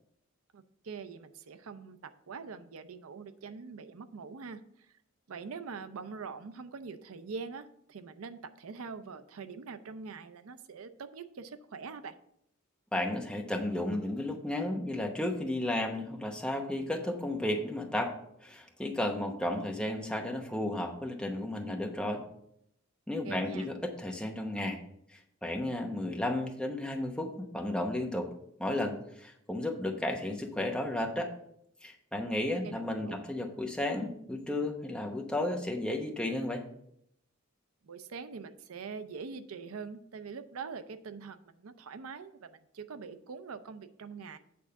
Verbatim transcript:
OK, vậy mình sẽ không tập quá gần giờ đi ngủ để tránh bị mất ngủ ha. Vậy nếu mà bận rộn, không có nhiều thời gian á, thì mình nên tập thể thao vào thời điểm nào trong ngày là nó sẽ tốt nhất cho sức khỏe hả bạn? Bạn có thể tận dụng những cái lúc ngắn như là trước khi đi làm hoặc là sau khi kết thúc công việc để mà tập. Chỉ cần một chọn thời gian sao cho nó phù hợp với lịch trình của mình là được rồi. Nếu OK bạn chỉ có nha. ít thời gian trong ngày, khoảng à, mười lăm đến hai mươi phút vận động liên tục mỗi lần cũng giúp được cải thiện sức khỏe rõ rệt đó. Bạn nghĩ á, là mình tập OK. thể dục buổi sáng, buổi trưa hay là buổi tối á, sẽ dễ duy trì hơn vậy? Buổi sáng thì mình sẽ dễ duy trì hơn, tại vì lúc đó là cái tinh thần mình nó thoải mái và mình chưa có bị cuốn vào công việc trong ngày.